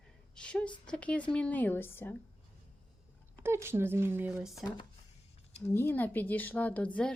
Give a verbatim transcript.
Щось таке змінилося. Точно змінилося. Ніна підійшла до дзеркала.